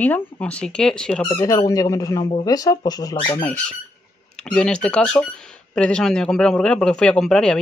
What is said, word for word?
Así que si os apetece algún día comeros una hamburguesa, pues os la coméis. Yo en este caso precisamente me compré la hamburguesa porque fui a comprar y había